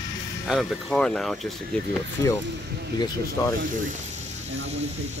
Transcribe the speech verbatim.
out of the car now just to give you a feel, because we're starting to